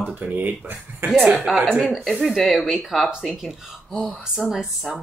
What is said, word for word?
to twenty-eight. But yeah, uh, I mean, every day I wake up thinking, oh, so nice sun